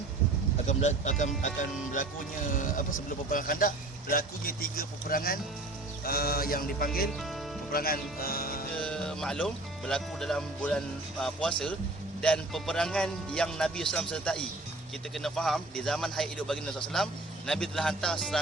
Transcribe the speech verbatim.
akan akan akan berlakunya apa sebelum peperangan Khandak, berlakunya tiga peperangan uh, yang dipanggil peperangan uh, maklum berlaku dalam bulan uh, puasa, dan peperangan yang Nabi sallallahu alaihi wasallam sertai. Kita kena faham di zaman hayat hidup baginda sallallahu alaihi wasallam, Nabi telah hantar